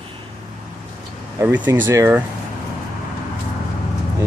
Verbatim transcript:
Everything's there.